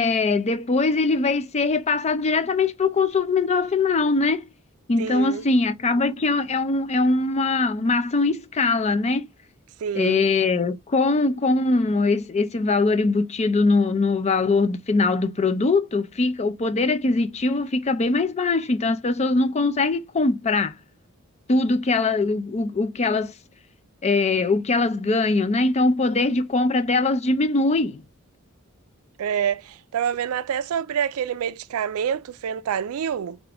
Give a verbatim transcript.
é, depois ele vai ser repassado diretamente para o consumidor final, né? Então, Sim, assim, acaba que é, é um, é uma, uma ação em escala, né? sim. É, com, com esse, esse valor embutido no, no valor do final do produto, fica, o poder aquisitivo fica bem mais baixo. Então, as pessoas não conseguem comprar tudo que ela, o, o que elas, é, o que elas ganham, né? Então, o poder de compra delas diminui. É, tava vendo até sobre aquele medicamento, fentanil.